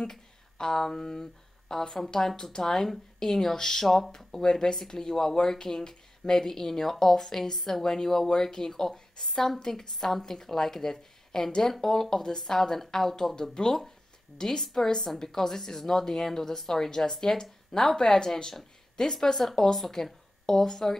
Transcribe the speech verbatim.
um, uh, from time to time in your shop where basically you are working, maybe in your office when you are working, or something, something like that. And then all of a sudden, out of the blue, this person, because this is not the end of the story just yet, now pay attention, this person also can offer